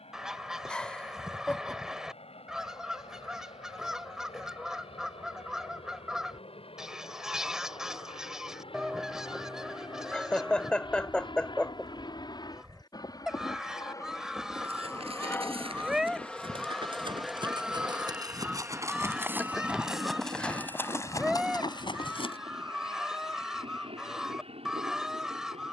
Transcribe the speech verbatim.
(no speech)